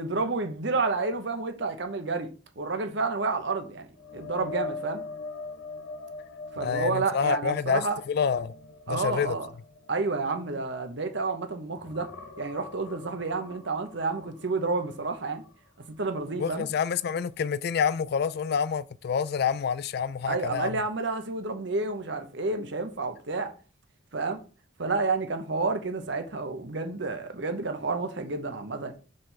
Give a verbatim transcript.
يضربه ويديله على عينه فاهم، ويطلع يكمل جري، والراجل فعلا وقع على الارض يعني، اتضرب جامد فاهم. لا فهو يعني لا بصراحه يعني الواحد عايش بصراحه طفوله مشرده اه اه بصراحه. ايوه يا عم، ده اتضايقت قوي عامه من الموقف ده يعني. رحت قلت لصاحبي ايه يا عم اللي انت عملته ده يا عم، كنت سيبه يضربك بصراحه يعني، اصل انت اللي برازيل واخلص فاهم. يا عم، اسمع منه الكلمتين يا عم وخلاص. قلنا يا عم انا كنت بهزر يا عم، معلش يا عم، وحقك ايوه عليا يا قال لي يا عم. عم لا هسيبه يضربني ايه ومش عارف ايه، مش هينفع وبتاع فاهم. فلا يعني كان حوار كده ساعتها، وبجد بجد كان حوار مضحك جدا عامه.